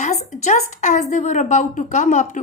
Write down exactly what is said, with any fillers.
As just as they were about to come up to